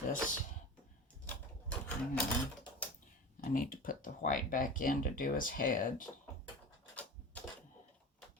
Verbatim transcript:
this. And then I need to put the white back in to do his head.